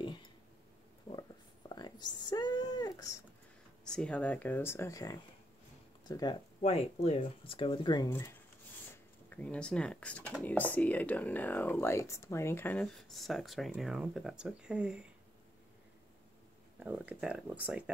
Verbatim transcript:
four, five, six. See how that goes. Okay. So we've got white, blue. Let's go with green. Green is next. Can you see? I don't know. Lights. Lighting kind of sucks right now, but that's okay. Oh, look at that. It looks like that.